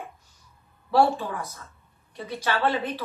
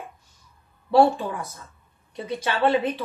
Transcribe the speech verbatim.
बहुत थोड़ा सा, क्योंकि चावल भी